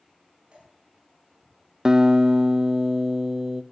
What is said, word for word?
(no speech)